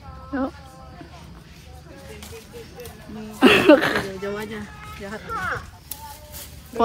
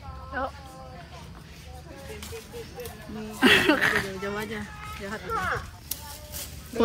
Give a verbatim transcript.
Jauh aja, jahat.